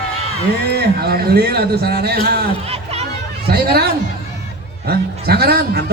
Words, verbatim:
Eh, alhamdulillah tuh sana rehat. Saya karan? Hah? Sangkaran?